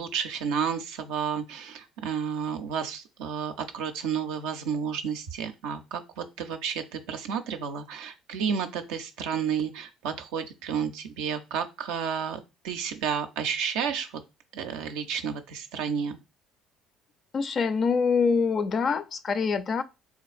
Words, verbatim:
лучше финансово, э, у вас, э, откроются новые возможности. А как вот ты вообще, ты просматривала климат этой страны, подходит ли он тебе? Как, э, ты себя ощущаешь вот, э, лично в этой стране? Слушай, ну да, скорее да.